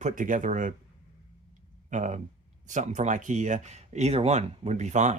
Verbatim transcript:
put together a uh, something from IKEA. Either one would be fine.